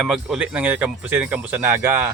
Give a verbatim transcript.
Mag-uli nangyari kampo sining kampo sa naga.